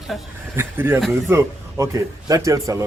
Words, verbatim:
three hundred. So, okay, that tells a lot.